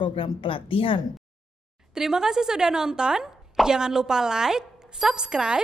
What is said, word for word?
program pelatihan. Terima kasih sudah nonton. Jangan lupa like, subscribe,